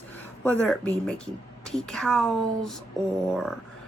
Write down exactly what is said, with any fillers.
whether it be making decals or